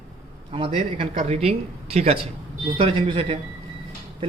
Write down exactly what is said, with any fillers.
আমাদের এখানকার রিডিং ঠিক আছে, বুঝতে পারছেন বিষয়টা।